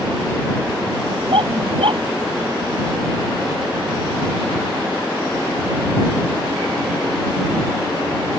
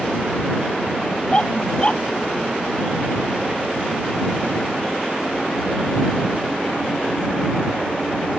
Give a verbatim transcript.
(no speech)